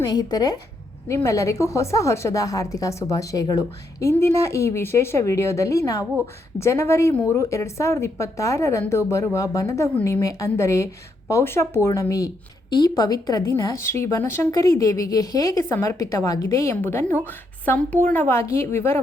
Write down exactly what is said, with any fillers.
ಸ್ನೇಹಿತರೆ, ನಿಮ್ಮೆಲ್ಲರಿಗೂ ಹೊಸ ವರ್ಷದ ಹಾರ್ದಿಕ ಶುಭಾಶಯಗಳು. ಇಂದಿನ ಈ ವಿಶೇಷ ವಿಡಿಯೋದಲ್ಲಿ ನಾವು ಜನವರಿ ಮೂರು ಎರಡು ಸಾವಿರದ ಇಪ್ಪತ್ತಾರರಂದು ಬರುವ ಬನದ ಹುಣ್ಣಿಮೆ ಅಂದರೆ ಪೌಷ ಪೌರ್ಣಮಿ, ಈ ಪವಿತ್ರ ದಿನ ಶ್ರೀ ಬನಶಂಕರಿ ದೇವಿಗೆ ಹೇಗೆ ಸಮರ್ಪಿತವಾಗಿದೆ ಎಂಬುದನ್ನು ಸಂಪೂರ್ಣವಾಗಿ ವಿವರ